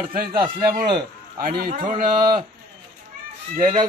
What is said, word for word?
अडचणीत असल्यामुळं आणि इथून गेल्या